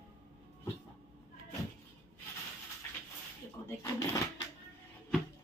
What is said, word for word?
देखो देखो